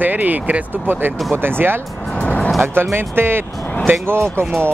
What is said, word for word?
¿Y crees tu, en tu potencial? Actualmente tengo como